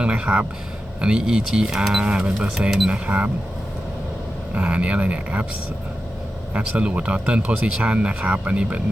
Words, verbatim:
นะครับอันนี้ อี จี อาร์ เป็นเปอร์เซ็นต์นะครับอ่าอันนี้อะไรเนี่ย Absolute Total Position นะครับอันนี้เป็น